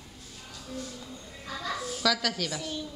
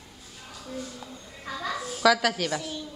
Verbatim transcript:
¿Cuántas llevas?